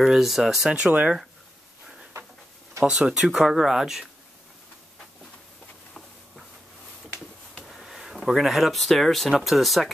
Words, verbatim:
There is uh, central air, also a two-car garage. We're going to head upstairs and up to the second